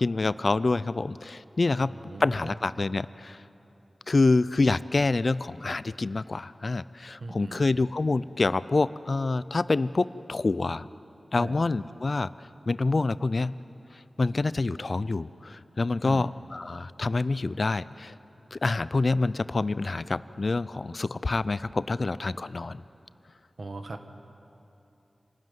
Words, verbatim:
กินไปกับเขาด้วยครับผม นี่แหละครับปัญหาหลัก ๆ เลยเนี่ย คือ คืออยากแก้ในเรื่องของอาหารที่กินมากกว่า อา ผมเคอืม ยดูข้อมูลเกี่ยวกับพวก เอ่อ ถ้าเป็นพวกถั่ว อัลมอา อนด์ หรือว่าเม็ดมะม่วง อะไรพวกเนี้ย มันก็น่าจะอยู่ท้องอยู่ แล้วมันก็ อืม อ่า ทำให้ไม่หิวได้ อาหารพวกเนี้ยมันจะพอมีปัญหากับเรื่องของสุขภาพไหมครับผม ถ้าเกิดเราทานก่อนนอน? อ๋อ ครับ